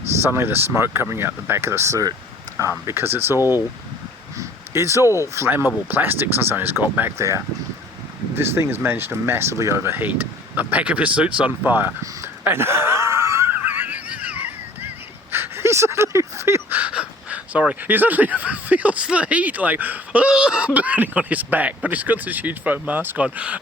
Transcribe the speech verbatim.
suddenly there's smoke coming out the back of the suit, um, because it's all it's all flammable plastics and something's got back there. This thing has managed to massively overheat. The back of his suit's on fire, and he suddenly feels sorry he suddenly feels the heat like oh, burning on his back, but he's got this huge foam mask on.